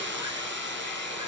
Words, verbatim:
(no speech)